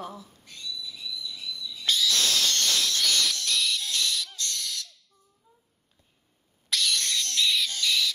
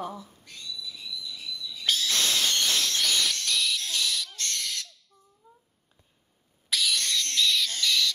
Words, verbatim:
Oh.